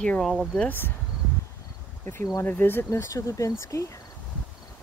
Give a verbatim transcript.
Hear all of this if you want to visit Mister Lubinsky.